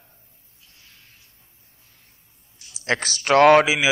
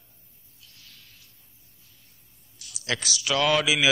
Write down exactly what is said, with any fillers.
extraordinary